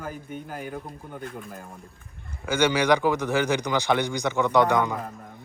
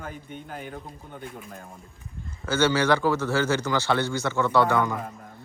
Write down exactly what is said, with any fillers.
ভাই দেই না, এরকম কোনো রেকর্ড নাই আমাদের। এই যে মেজার কবিতা ধরে ধরে তোমরা সালিশ বিচার করো, তাও দাও না।